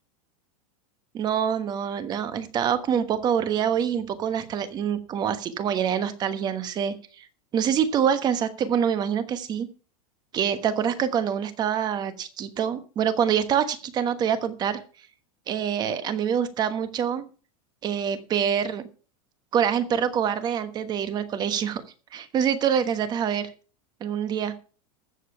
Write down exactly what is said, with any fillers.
No, no, no, estaba como un poco aburrida hoy y un poco nostal- mm, como así como llena de nostalgia, no sé. No sé si tú alcanzaste, bueno, me imagino que sí, que te acuerdas que cuando uno estaba chiquito, bueno, cuando yo estaba chiquita, no, te voy a contar, eh, a mí me gustaba mucho eh, ver Coraje el perro cobarde antes de irme al colegio. No sé si tú lo alcanzaste a ver algún día.